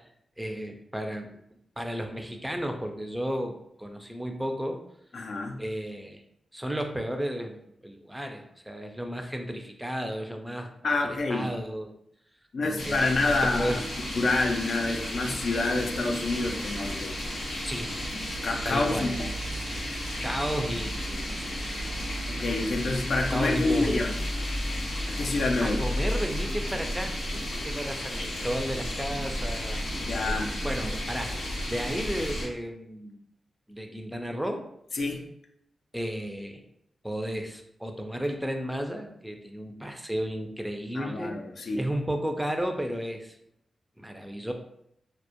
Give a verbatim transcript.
eh, para, para los mexicanos, porque yo conocí muy poco, Ajá. eh, son los peores lugares. O sea, es lo más gentrificado, es lo más Ah, ok. alejado. No es para Porque nada después, cultural ni nada, es más ciudad de Estados Unidos que norte. sí, Ca- tal cual. Caótico. Caos y, Ok, y entonces y para comer, caos ¿qué te puro. llevas? ¿A qué ciudad A nueva? comer venite para acá, venite para San Cristóbal de las Casas. Ya. Eh, bueno, pará, de ahí de, de- de Quintana Roo, Sí. eh, podés o tomar el tren Maya, que tiene un paseo Ah, increíble. bárbaro, Es sí. un poco caro, pero es maravilloso.